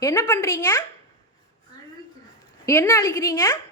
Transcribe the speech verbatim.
என்ன பண்ணுறீங்க? என்ன அழிக்கிறீங்க?